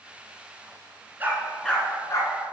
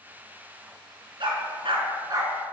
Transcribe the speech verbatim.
(no speech)